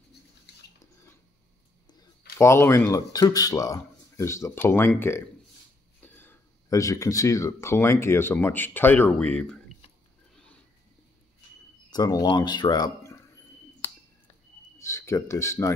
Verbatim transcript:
Following La Tuxtla is the Palenque. As you can see, the Palenque has a much tighter weave than a long strap. Let's get this nice.